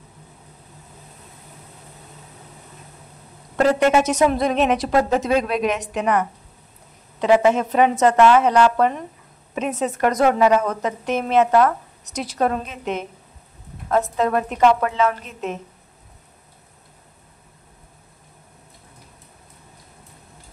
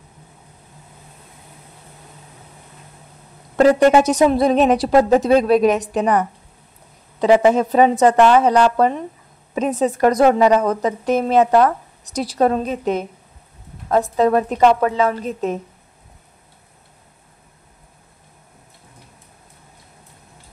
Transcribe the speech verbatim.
प्रत्येकाची समजून घेण्याची पद्धत वेगवेगळी असते ना. तर आता हे फ्रंटचं आता ह्याला आपण प्रिन्सेस कट जोडणार आहोत, तर ते मी आता स्टिच करून घेते. अस्तरवरती कापड लावून घेते.